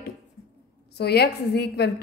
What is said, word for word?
So x is equal